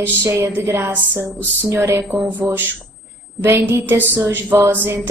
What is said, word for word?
cheia de graça, o Senhor é convosco. Bendita sois vós entre